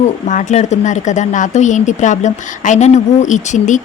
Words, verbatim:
మాట్లాడుతున్నారు కదా, నాతో ఏంటి ప్రాబ్లం? అయినా నువ్వు ఇచ్చింది